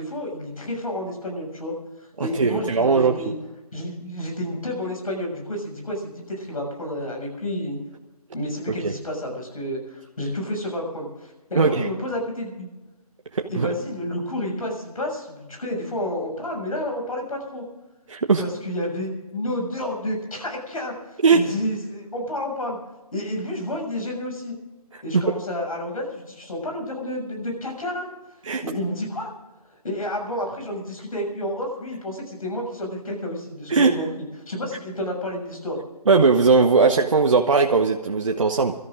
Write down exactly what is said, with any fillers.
fois, il est très fort en espagnol, tu vois. Oh, Et t'es moi, t'es vraiment gentil. j'ai- j'étais une teub en espagnol. Du coup, elle s'est dit quoi? Elle s'est dit peut-être qu'il va apprendre avec lui. Mais c'est plus qu'elle Ok. dise pas ça parce que j'ai tout fait sauf apprendre. Et là, Ok. je me pose à côté de lui. Et vas-y, le, le cours il passe, il passe. Tu connais, des fois on, on parle, mais là on parlait pas trop. Parce qu'il y avait une odeur de caca. Et j'ai- c'est- on parle, on parle. Et, et lui, je vois, il est gêné aussi. Et je commence à, à le regarder, je dis, tu sens pas l'odeur de, de, de caca là? Et il me dit quoi? Et avant, après, j'en ai discuté avec lui en off. Lui, il pensait que c'était moi qui sentais le caca aussi, de ce que j'ai compris. Je sais pas si tu en as parlé de l'histoire. Ouais, mais vous en- vous- à chaque fois, vous en parlez quand vous êtes, vous êtes ensemble.